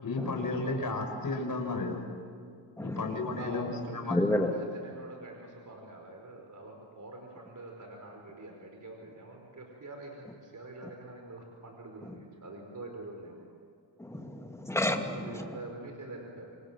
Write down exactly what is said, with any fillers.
ഈ പള്ളികളിലേക്ക് ആസ്തി എന്താണെന്നറിയോ? ഈ പള്ളി ആ പണിയിലും സ്ഥിരമായി ഒരു അങ്ങനെ അച്ഛൻ എന്നോട് കഴിഞ്ഞ ദിവസം പറഞ്ഞ, അതായത് അവർക്ക് ഫോറിൻ ഫണ്ട് തരാൻ ആൾ റെഡിയാ, പേടിക്കാവുന്നില്ല. ഞാൻ പറഞ്ഞു എഫ് ഡി ആർ ഇല്ല, എഫ് ഡി ആർ ഇല്ലാതെ എങ്ങനെ നിങ്ങൾ ഫണ്ട് എടുക്കുന്നതെന്ന് ചോദിച്ചു. അത് ഹിന്ദുവായിട്ട് വരുമെന്ന് ഞാൻ പറഞ്ഞു. അത് റിലീസ് ചെയ്ത് തരാൻ കാര്യം.